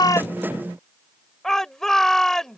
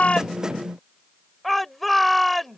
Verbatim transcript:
Advance!